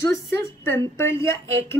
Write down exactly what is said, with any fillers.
जो सिर्फ पिंपल या एक्ने